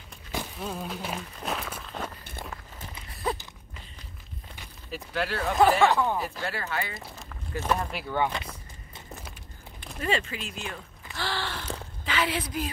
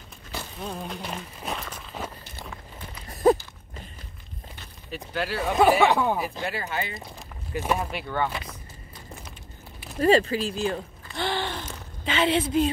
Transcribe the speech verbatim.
It's better up there. It's better higher because they have big rocks. Look at that pretty view. That is beautiful.